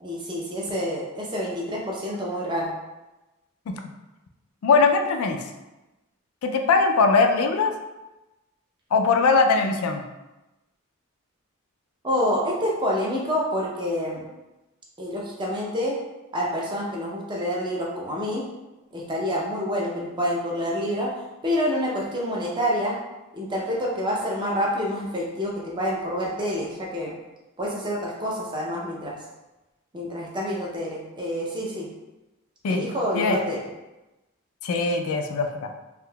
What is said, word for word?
Y sí, sí, ese, ese veintitrés por ciento muy raro. Bueno, ¿qué preferís? ¿Que te paguen por leer libros o por ver la televisión? Oh, este es polémico porque, eh, lógicamente, a personas que nos gusta leer libros como a mí, estaría muy bueno que puedan por leer libros, pero en una cuestión monetaria, interpreto que va a ser más rápido y más efectivo que te paguen por ver tele, ya que puedes hacer otras cosas además mientras, mientras estás viendo tele. Eh, sí, sí, Sí, elijo el ver tiene, tele. sí, tiene su lógica.